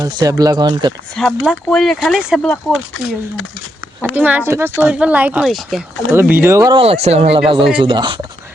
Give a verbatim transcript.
শ্যাবলা কোন কর শ্যাবলা কইরে খালি শ্যাবলা করতি ওই মানে তুই মাসি পাস তোর পর লাইট মারিস কে তাহলে ভিডিও করবা লাগছিল না পাগল সুদা